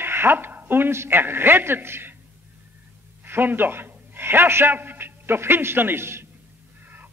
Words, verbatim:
hat uns errettet von der Herrschaft der Finsternis